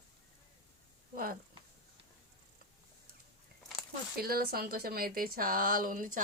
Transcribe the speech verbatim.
మా పిల్లల సంతోషం అయితే చాలా ఉంది.